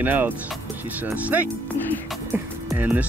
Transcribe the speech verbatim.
Else, she says snake, and this